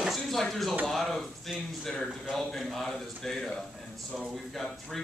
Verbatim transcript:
It seems like there's a lot of things that are developing out of this data, and so we've got three